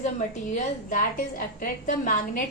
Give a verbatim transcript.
the material that is attract the magnet